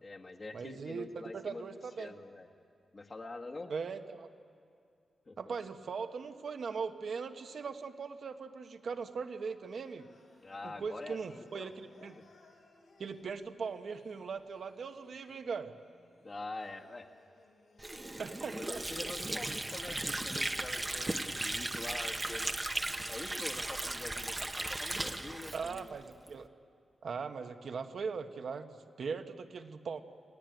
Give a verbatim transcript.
É, mas é Mas quinze e minutos pra lá em cima do Libertadores tá bem. Luciano, velho. Não vai falar nada, não? É, então. Rapaz, o falta não foi, não, mas o pênalti, sei lá, o São Paulo já foi prejudicado umas partes de vez também, amigo. Com Ah, coisa agora é que não assim foi, então. aquele, pênalti- aquele pênalti do Palmeiras mesmo lá, teu lado, Deus o livre, hein, cara. Ah, é, é. Mas eu acho que levando o Palmeiras pra ganhar aquele também, que tava com isso lá, né? É isso, na Copa do Brasil, né? Copa do Brasil, né? Ah, mas aquilo, ah, mas aquilo lá foi, aquilo lá, perto daquele do Palmeiras.